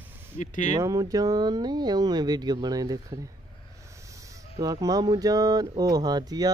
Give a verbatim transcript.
इथे मामू जान नहीं उमें वीडियो बनाए देख रहे तो आक मामू जान ओ हाजिया